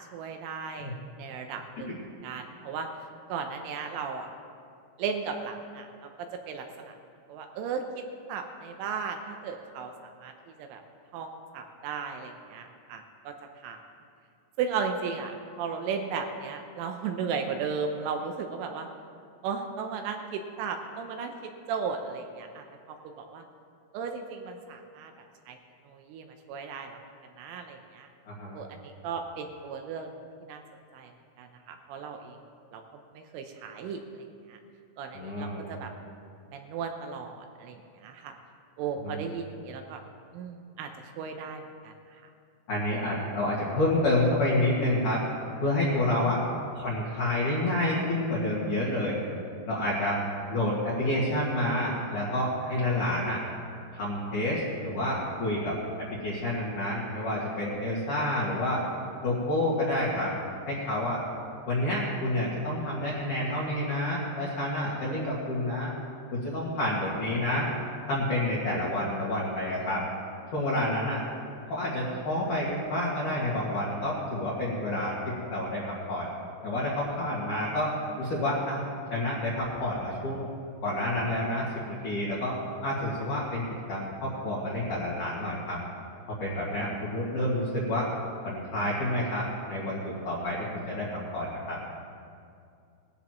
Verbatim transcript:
ช่วยได้ในระดับหนึ่งเหมือนกันเพราะว่าก่อนหน้าเนี้ยเราอะเล่นกับหลานอะเราก็จะเป็นลักษณะเหมือนกับว่าเออคิดศัพท์ในบ้านถ้าเกิดเขาสามารถที่จะแบบท่องศัพท์ได้อะไรอย่างเงี้ยอะก็จะผ่านซึ่งเอาจริงๆอะพอเราเล่นแบบเนี้ยเราเหนื่อยกว่าเดิมเรารู้สึกว่าแบบว่าโอ้ต้องมานั่งคิดศัพท์ต้องมานั่งคิดโจทย์อะไรอย่างเงี้ยอะแต่พอคุณบอกว่าเออจริงๆมันสามารถแบบใช้เทคโนโลยีมาช่วยได้แล้วเหมือนกันนะอะไรอย่างเงี้ย อะฮะเอออันนี้ก็เป็นตัวเลือกหนึ่งที่น่าสนใจเหมือนกันน่ะค่ะเพราะเราเองเราก็ไม่เคยใช้อะไรอย่างเงี้ยก่อนหน้าอืนี้เราก็จะแบมบ manual ตลอดอะไรอย่างเงี้ยค่ะโอ้พอได้ยินอย่างงี้แล้วก็อืมอาจจะช่วยได้เหมือนกันน่ะค่ะอันนี้อาจเราอาจจะเพิ่มเติมเข้าไปนิดหนึ่งครับเพื่อให้ตัวเราอะผ่อนคลายได้ง่ายขึ้นกว่าเดิมเยอะเลยเราอาจจะโหลดแอปพลิเคชันมาแล้วก็ให้หลานๆน่ะทำเทสต์หรือว่าคุยกับแอปพลิเคชันนั้นๆไม่ว่าจะเป็น Elsa หรือว่า Logo ก็ได้ครับให้เขาอะวันเนี้ยคุณเนี่ยจะต้องทำได้คะแนนเท่านี้นะแล้วฉันน่ะจะเล่นกับคุณนะคุณจะต้องผ่านบทนี้นะทำเป็นในแต่ละวันละวันไปอะครับช่วงเวลานั้นน่ะ เขาอาจจะท้อไปบ้างก็ได้ในบางวันก็ถือว่าเป็นเวลาที่เราได้พักผ่อนแต่ว่าถ้าเขาผ่านมาก็รู้สึกว่าอะฉันน่ะได้พักผ่อนมาช่วงก่อนหน้านั้นแล้วนะสิบนาทีแล้วก็อาถือเสียว่าเป็นกิจกรรมครอบครัวมาเล่นกับหลานๆหน่อยครับพอเป็นแบบเนี้ยคุณรเริ่มรู้สึกว่าผ่อนคลายขึ้นไหมครับในวันหยุดต่อไปที่คุณจะได้พักผ่อนน่ะครับ